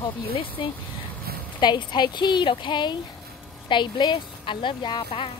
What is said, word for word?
Hope you listen. Stay, take heed, okay? Stay blessed. I love y'all. Bye.